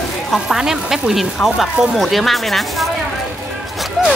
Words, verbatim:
ของฟ้าเนี่ยแม่ปุ๋ยเห็นเขาแบบโปรโมทเยอะมากเลยนะ